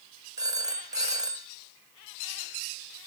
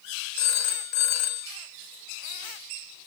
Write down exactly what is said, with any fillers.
(no speech)